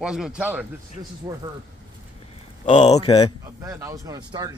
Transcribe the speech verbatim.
Well, I was going to tell her this. This is where her. Oh, okay. A bed. And I was going to start it.